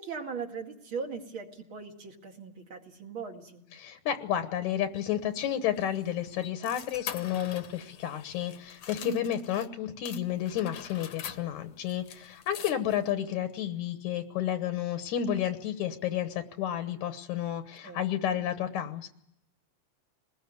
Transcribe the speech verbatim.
Chi ama la tradizione sia chi poi cerca significati simbolici. Beh, guarda, le rappresentazioni teatrali delle storie sacre sono molto efficaci perché Mhm. permettono a tutti di medesimarsi nei personaggi. Anche i laboratori creativi che collegano simboli antichi e esperienze attuali possono Certo. aiutare la tua causa.